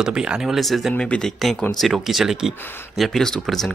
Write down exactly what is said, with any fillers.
तो अभी आने वाले सीजन में भी देखते हैं कौन सी रॉकी चलेगी या फिर सुपर जन